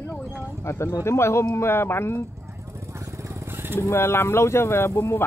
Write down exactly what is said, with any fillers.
Lùi thôi. À, tấn lùi. Thế mọi hôm bán mình làm lâu chưa về mua vải?